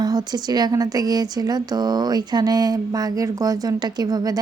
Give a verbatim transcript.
হচ্ছে চিড়িয়াখানাতে গিয়েছিল, তো ওইখানে বাঘের গর্জনটা কিভাবে